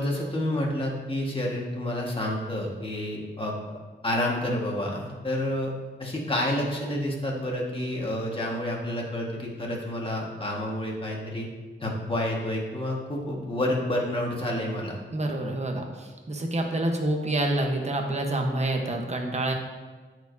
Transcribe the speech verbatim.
जसं तुम्ही म्हटलात, की शरीर तुम्हाला सांगतं, की अ, आराम कर बाबा. तर अ, अशी काय लक्षणे दिसतात बरं, की अ, ज्यामुळे आपल्याला कळतं, की खरंच मला कामामुळे काहीतरी थकवा येतोय किंवा खूप वर्क बर्नआउट झालंय मला? बरोबर. हे बघा, जसं की आपल्याला झोप यायला लागली, तर आपल्याला जांभया येतात, कंटाळा